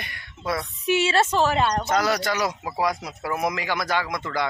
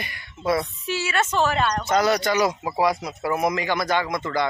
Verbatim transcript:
Serious हो रहा है। चलो चलो बकवास मत करो, मम्मी का मजाक मत उड़ा।